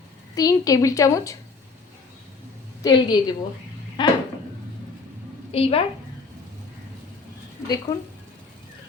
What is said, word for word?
তিন টেবিল চামচ তেল দিয়ে দেব। হ্যাঁ, এইবার দেখুন